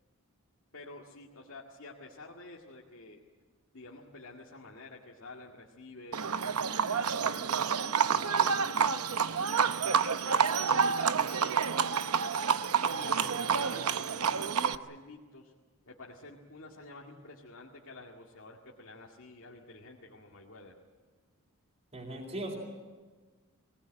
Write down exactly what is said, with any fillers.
Pero si, o sea, si a pesar de eso, de que, digamos, pelean de esa manera, que salen, reciben... Me parece una hazaña más impresionante que a los negociadores que pelean así a lo inteligente como Mayweather. Uh-huh. Sí, o sea,